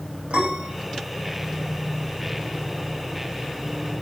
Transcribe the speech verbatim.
(no speech)